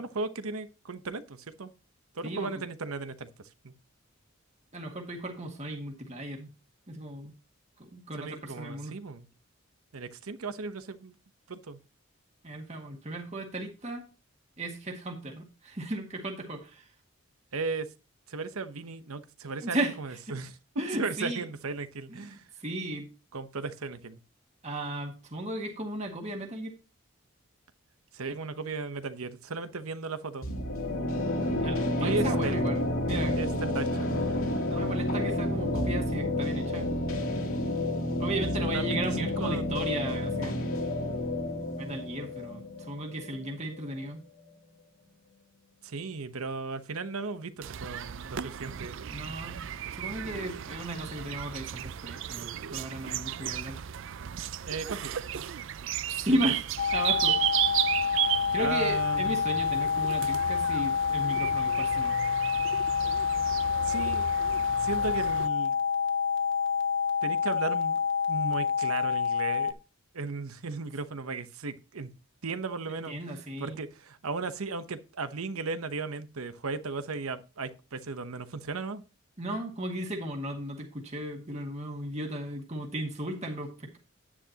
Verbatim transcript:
los juegos que tienen con internet, ¿cierto? Todos sí, los juegos van a tener internet en esta lista. ¿Sí? A lo mejor podéis jugar como Sonic multiplayer. Es como con, con otras personas. Sí, el Extreme que va a salir pronto. El, el primer juego de esta lista es Headhunter. Nunca juego este juego. Es, se parece a Vinny, ¿no? Se parece a alguien como de Se parece sí. a alguien de Silent Hill. Sí. Con Protect Silent Hill. Uh, supongo que es como una copia de Metal Gear. Se ve como una copia de Metal Gear, solamente viendo la foto. El, Oye, es bueno, igual. Mira, es el touch. No me molesta que sea como copia si está bien hecha. Obviamente no voy a llegar a un nivel como de historia, así, Metal Gear, pero supongo que es el gameplay entretenido. Sí, pero al final no hemos visto ese juego lo suficiente. No, supongo que es una cosa que teníamos que decir, pero ahora no hay mucho que hablar. Eh, ¿cuánto? Sí, más abajo. Creo ah. que es mi sueño tener como una Dreamcast y el micrófono ocuparse más. Sí, siento que el... tenéis que hablar muy claro el inglés en, en el micrófono para que se entienda por lo menos. Entiendo, sí. Porque aún así, aunque hablé inglés nativamente, fue esta cosa y hay veces donde no funciona, ¿no? No, como que dice como no, no te escuché de lo nuevo, idiota, como te insultan los